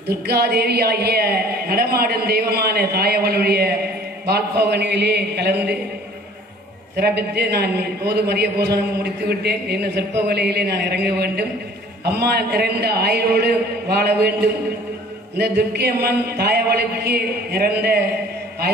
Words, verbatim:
துர்காதேவியாகிய நடமாடும் தெய்வமான தாயவனுடைய வாக்பவனிலே கலந்து சிறப்பித்து நான் போது மரிய போஷணம் முடித்து விட்டேன். இன்னும் சிற்ப வலையிலே நான் இறங்க வேண்டும். அம்மா நிறைந்த ஆயுளோடு வாழ வேண்டும். இந்த துர்க்கை அம்மன் தாயவளுக்கு நிறைந்த